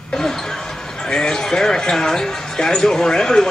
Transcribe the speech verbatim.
And Farrakhan, guys over everyone.